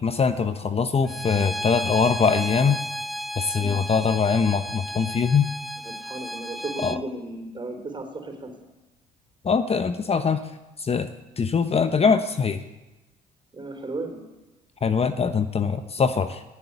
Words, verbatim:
مثلا انت بتخلصه في تلات او اربع ايام، بس بيبقى تلات اربع ايام مط- مطحون فيهم. بطحنه انا بوصل له برضه اه من تمانية تسعة الصبح ل خمسة. اه ت- من تسعة لخمسة. بس تشوف انت جامعة صحيح. انا حلوين. حلوان، لا ده انت سفر.